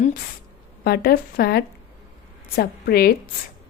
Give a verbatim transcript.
Once butter fat separates